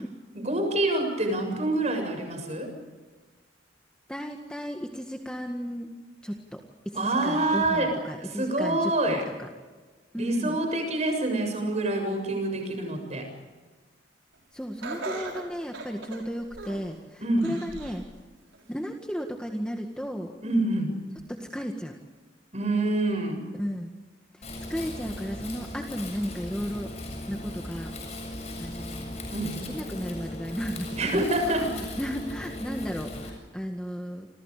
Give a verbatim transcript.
ごキロって何分ぐらいになります？だいたいいちじかんちょっと、いちじかんごふんとか、1あー、す時間10ごい。分とか。う理想ん。的ですね、そんぐらいウォーキングできるのって。そう、そのぐらいがね、やっぱりちょうどよくて、うん、これがね、ななキロとかになると、うん、ちょっと疲れちゃう。うん。ううん。疲れちゃうから、その後に何かいろいろなことが、あの、何できなくなるまではないんだけど、な、なんだろう、あの、